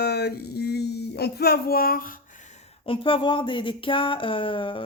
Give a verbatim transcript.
euh, il, on peut avoir, on peut avoir des, des cas... Euh,